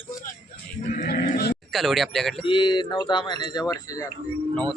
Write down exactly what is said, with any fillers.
कालवडी आपल्याकडे नऊ दहा महिन्याच्या वर्षाच्या नऊ